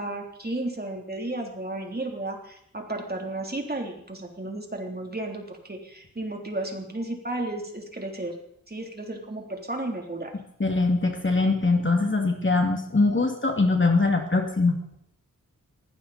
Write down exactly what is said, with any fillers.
quince, veinte días voy a venir, voy a apartar una cita y pues aquí nos estaremos viendo porque mi motivación principal es, es crecer, sí, es crecer como persona y mejorar. Excelente, excelente. Entonces así quedamos. Un gusto y nos vemos a la próxima.